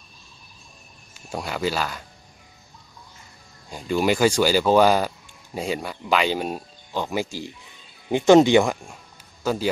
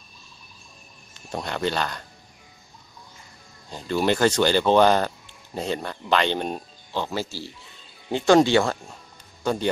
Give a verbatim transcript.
ต้องหาเวลาดูไม่ค่อยสวยเลยเพราะว่าเนี่ยเห็นไหมใบมันออกไม่กี่นี่ต้นเดียวฮะต้นเดียว